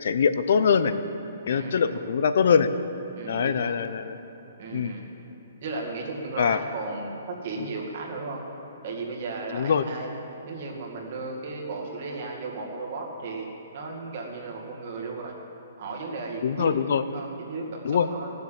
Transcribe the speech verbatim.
trải nghiệm nó tốt hơn này, thì nó chất lượng cuộc sống chúng ta tốt hơn này. Đấy, đấy, đấy, đấy. Ừm. Ừm. Với lại mình nghĩ trong tương lai nó Và còn phát triển nhiều cái nữa, đúng hông? Tại vì bây giờ là Đúng rồi. A I, nếu như mà mình đưa cái bộ xử lý A I vô một con robot thì nó gần như là một con người luôn rồi, hỏi vấn đề gì Đúng cũng giúp, thôi, đúng rồi. ơ, giúp giúp cảm Đúng xúc rồi. thôi.